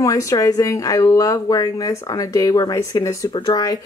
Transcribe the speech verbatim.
Moisturizing. I love wearing this on a day where my skin is super dry.